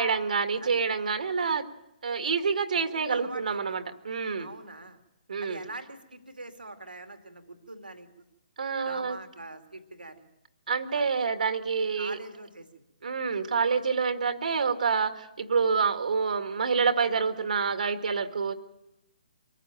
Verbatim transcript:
రాయడం గాని, చేయడం గాని అలా ఆహ్, ఈజీగా అలవాటు చేసేయగలుగుతున్నామనమాట. హ్మ్. అవునా? అది హ్మ్. ఎలాంటి స్కిట్ చేసావు అక్కడ? ఏమైనా చిన్న గుర్తుందా నీకు? డ్రామా ఆహ్, అట్లా స్కిట్ గాని అంటే అలాగా దానికి కాలేజీలో చేసింది. హ్మ్. కాలేజీలో ఏంటంటే ఒక ఇప్పుడు ఆహ్, ఓ మహిళలపై జరుగుతున్న అఘాయిత్యాలకు